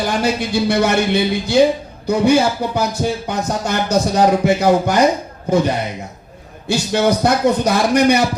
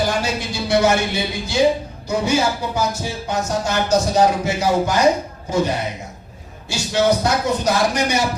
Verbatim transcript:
चलाने की जिम्मेवारी ले लीजिए तो भी आपको पाँच छः पाँच सात आठ दस हजार रुपए का उपाय हो जाएगा। इस व्यवस्था को सुधारने में आप